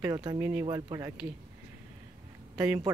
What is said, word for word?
pero también igual por aquí. También por